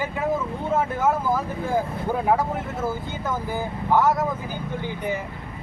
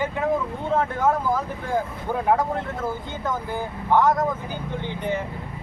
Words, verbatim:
ஏற்கனவே ஒரு நூறாண்டு காலம் வாழ்ந்துட்டு ஒரு நடைமுறையில் இருக்கிற ஒரு விஷயத்த வந்து ஆகம விதின்னு சொல்லிட்டு